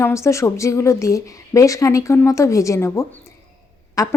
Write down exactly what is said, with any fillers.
সমস্ত সবজিগুলো দিয়ে বেশ খানিকক্ষণ মতো ভেজে নেব।